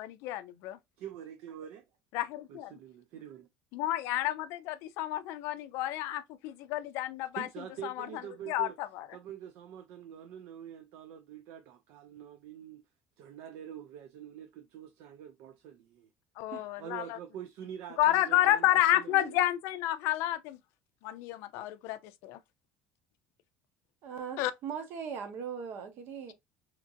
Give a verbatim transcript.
अनि के गर्ने ब्रो के भरे के भरे राखेर फेरि भरे म यहाँ मात्रै जति समर्थन गर्ने गरे आफू फिजिकली जान्न नपाएपछि त्यो समर्थन के अर्थ भयो तपाईको समर्थन गर्नु न यहाँ तल दुईटा ढकाल नबिन झण्डा लिएर उभिरहेछन् उनीहरुको जोश जाँगर बढ्छ नि ओ ल ल कोही सुनिरा गर गर तर आफ्नो ज्यान चाहिँ नखाला भन्ने हो म त अरु कुरा त्यस्तै हो म चाहिँ हाम्रो के रे